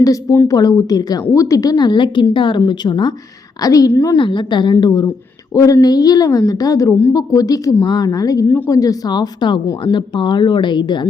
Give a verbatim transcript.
ரெண்டு ஸ்பூன் போல் ஊற்றிருக்கேன். ஊற்றிட்டு நல்லா கிண்ட ஆரம்பித்தோன்னா அது இன்னும் நல்லா திரண்டு வரும். ஒரு நெய்யில் வந்துட்டு அது ரொம்ப கொதிக்குமா, அதனால் இன்னும் கொஞ்சம் சாஃப்டாகும் அந்த பாலோட இது.